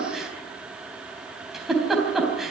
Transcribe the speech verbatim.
(no speech)